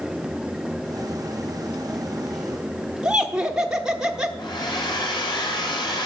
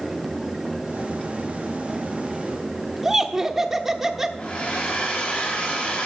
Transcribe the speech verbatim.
(no speech)